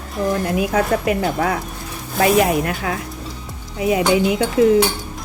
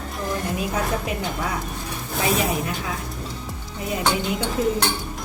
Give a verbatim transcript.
คนอันนี้เขาจะเป็นแบบว่าใบใหญ่นะคะใบใหญ่ใบนี้ก็คือ